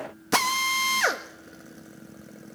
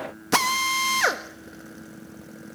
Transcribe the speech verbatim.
(no speech)